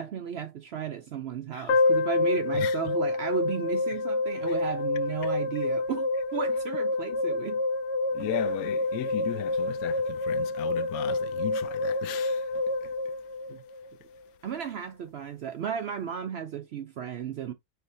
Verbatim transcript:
Definitely have to try it at someone's house, because if I made it myself, like, I would be missing something. I would have no idea what to replace it with. Yeah, but if you do have some West African friends, I would advise that you try that. I'm gonna have to find that. My my mom has a few friends, and